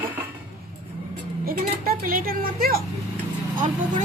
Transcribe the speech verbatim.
এখানে একটা প্লেটের মধ্যে অল্প করে